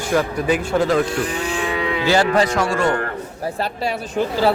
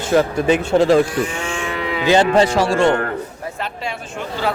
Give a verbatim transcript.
সত্তর দেখি সরে দাও একটু রিয়াদ ভাই সংগ্রহ ভাই চারটায় আছে সত্তর।